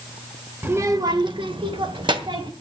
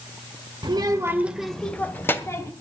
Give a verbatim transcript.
No one, because he got to stay